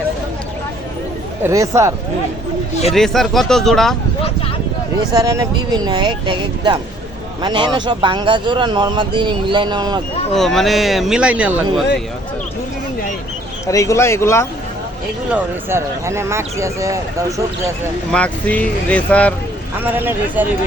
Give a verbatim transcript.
Racer racer কত জোড়া? Racer এনে বিভিন্ন এক এক দাম, মানে এনে সব ভাঙ্গা জোড়া নরমাল দিন মিলাই নেওয়া লাগবে। ও মানে মিলাই নেওয়া লাগবে। আচ্ছা, আর এগুলা এগুলা এগুলো রেসার, এনে মাক্সি আছে, সবজি আছে, মাক্সি রেসার। আমার এনে রেসারই